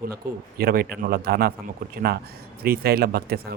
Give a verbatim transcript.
పశువులకు ఇరవై టన్నుల దానా సమకూర్చిన శ్రీశైల భక్తి